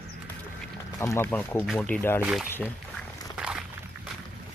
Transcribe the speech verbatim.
આમાં પણ ખૂબ મોટી ડાળીઓ છે.